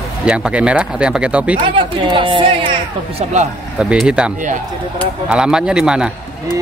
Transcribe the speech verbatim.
Yang pakai merah atau yang pakai topi? Pakai topi sebelah. Topi hitam. Iya. Alamatnya di mana?